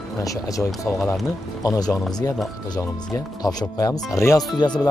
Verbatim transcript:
Mana shu ajoyib sovg'alarni onajonimizga va otajonimizga topshirib qo'yamiz. Riyaz studiyasi bilan